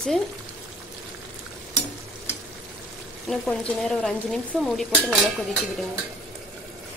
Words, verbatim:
இன்னும் கொஞ்ச நேரம் ஒரு அஞ்சு நிமிஷம் மூடி போட்டு நல்லா கொதிக்க விடுங்க.